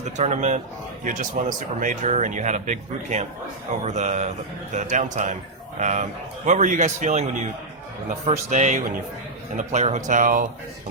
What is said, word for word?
the tournament, you had just won the Super Major, and you had a big boot camp over the, the, the downtime. Um, what were you guys feeling when you, on the first day, when you in the player hotel,